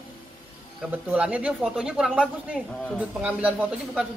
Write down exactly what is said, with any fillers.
Kebetulannya dia fotonya kurang bagus nih. Hmm. Sudut pengambilan fotonya bukan sudut